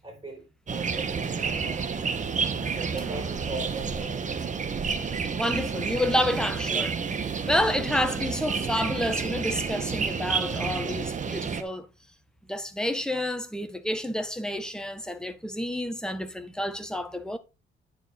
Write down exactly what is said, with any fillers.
I feel wonderful. You would love it, I'm sure. Well, it has been so fabulous, you know, discussing about all these beautiful destinations, be it vacation destinations and their cuisines and different cultures of the world.